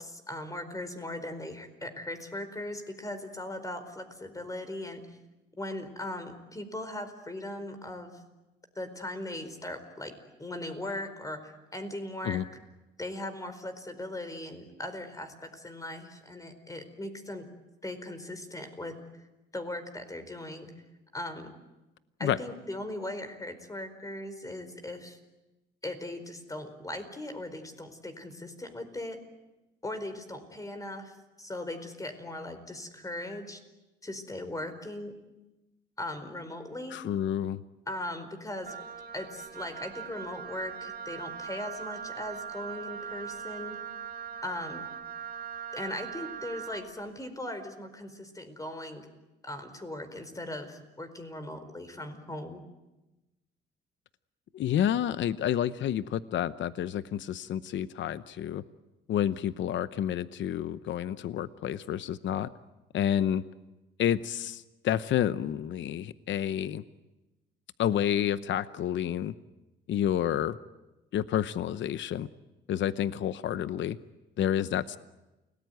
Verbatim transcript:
um, workers more than they it hurts workers because it's all about flexibility. And when um, people have freedom of the time they start, like when they work or ending Mhm. work, they have more flexibility in other aspects in life, and it, it makes them stay consistent with the work that they're doing. Um, I Right. think the only way it hurts workers is if it, they just don't like it, or they just don't stay consistent with it, or they just don't pay enough. So they just get more like discouraged to stay working um, remotely, True. um, because it's like I think remote work, they don't pay as much as going in person. Um, and I think there's like some people are just more consistent going um, to work instead of working remotely from home. Yeah, I I like how you put that, that there's a consistency tied to when people are committed to going into workplace versus not. And it's definitely a a way of tackling your your personalization, because I think wholeheartedly there is that